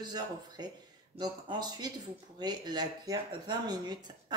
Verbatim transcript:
deux heures au frais. Donc ensuite, vous pourrez la cuire vingt minutes